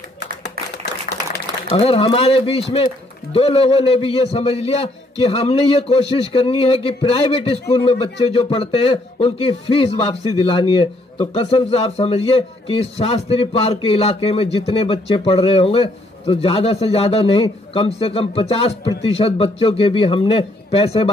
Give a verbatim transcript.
अगर हमारे बीच में दो लोगों ने भी ये समझ लिया कि हमने ये कोशिश करनी है कि प्राइवेट स्कूल में बच्चे जो पढ़ते हैं उनकी फीस वापसी दिलानी है, तो कसम से आप समझिए कि इस शास्त्री पार्क के इलाके में जितने बच्चे पढ़ रहे होंगे तो ज्यादा से ज्यादा नहीं, कम से कम पचास प्रतिशत बच्चों के भी हमने पैसे